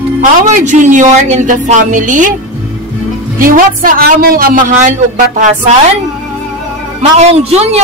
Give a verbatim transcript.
Howard Junior in the family, liwat sa among amahan ug batasan, maong Junior